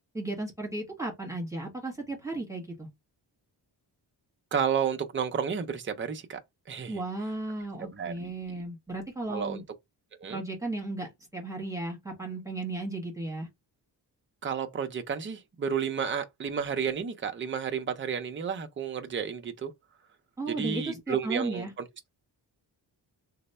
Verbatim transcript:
Kegiatan seperti itu kapan aja? Apakah setiap hari kayak gitu? Kalau untuk nongkrongnya hampir setiap hari sih, Kak. Hampir Wow, setiap oke. hari. Berarti Kalau kalau untuk mhm? projekan yang enggak setiap hari ya, kapan pengennya aja gitu ya? Kalau projekan sih baru lima a lima harian ini, Kak, lima hari, empat harian inilah aku ngerjain gitu. Oh, dan itu Jadi setiap belum malam yang ya? konsist